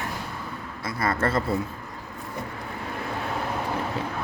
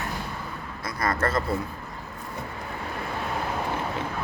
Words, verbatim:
ต่างหากนะครับผม